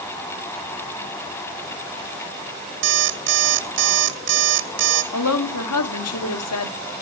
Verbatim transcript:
Alone with her husband, she would have said,